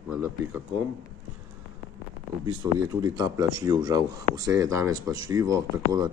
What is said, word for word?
m l pika com. V bistvu je tudi ta plačljiv, žal. Vse je danes plačljivo, tako da